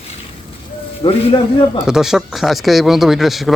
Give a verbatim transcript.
তো দর্শক আজকে এই পর্যন্ত ভিডিওটা শেষ